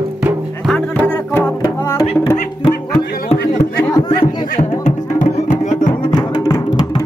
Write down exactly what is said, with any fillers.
भांड करना तेरा कबाब कबाब